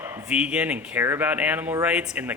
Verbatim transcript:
vegan and care about animal rights in the